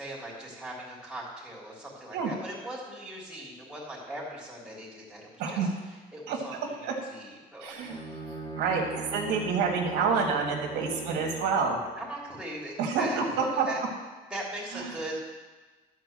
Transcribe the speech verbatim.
day and, like, just having a cocktail or something like that, but it was New Year's Eve, it wasn't like every Sunday they did that, it was just it was on New Year's Eve, so Right, 'cause then they'd be having Ellen on in the basement as well. Exactly, exactly, that that makes a good